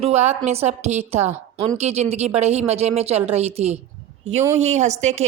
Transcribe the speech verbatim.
शुरुआत में सब ठीक था। उनकी ज़िंदगी बड़े ही मज़े में चल रही थी। यूं ही हंसते